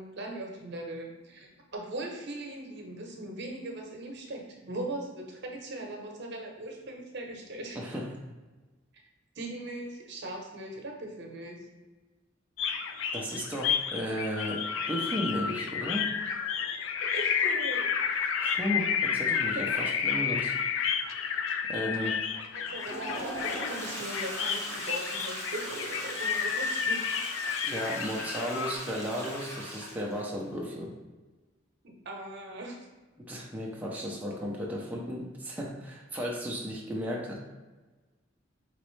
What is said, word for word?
Bleiben wir auf dem Level. Obwohl viele ihn lieben, wissen nur wenige, was in ihm steckt. Woraus wird traditioneller Mozzarella ursprünglich hergestellt? Ziegenmilch, Schafsmilch oder Büffelmilch? Das ist doch äh, Büffelmilch, oder? Richtig. Puh, jetzt hätte ich mich ja fast blamiert. Ähm, Mozzarella hat auch ursprünglich nur japanisch bedeutendes Büffel. ja, Mozzatus Stellatus, das ist der Wasserbüffel. Ah, Nee, Quatsch, das war komplett erfunden. Falls du es nicht gemerkt hast.